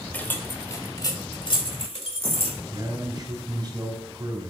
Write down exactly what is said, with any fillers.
And shooting yourself through.